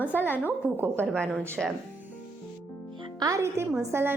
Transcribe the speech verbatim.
મસાલાનો ભૂકો કરવાનો છે. આ રીતે મસાલા